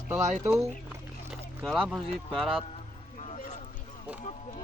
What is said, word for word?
Setelah itu dalam posisi barat